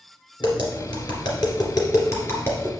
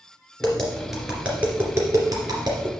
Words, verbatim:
(no speech)